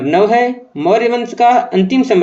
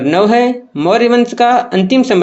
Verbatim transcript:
नौ है मौर्य वंश का अंतिम समय